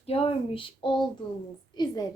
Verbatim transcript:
Görmüş olduğunuz üzere